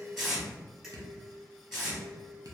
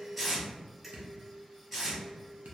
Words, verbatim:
(no speech)